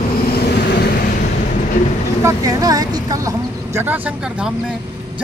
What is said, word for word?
उनका कहना है कि कल हम जटाशंकर धाम में